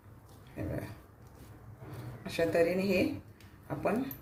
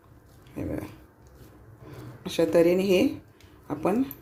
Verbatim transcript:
हे बघा अशा तऱ्हेने हे आपण